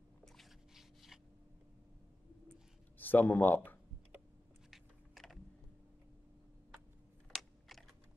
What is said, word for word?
Sum them up.